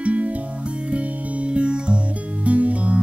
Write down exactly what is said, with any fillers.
(no speech)